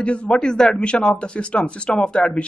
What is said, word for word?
is what is the admission of the system system of the admission.